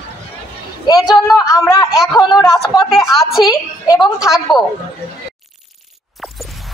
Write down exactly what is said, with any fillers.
এজন্য আমরা এখনো রাজপথে আছি এবং থাকবো।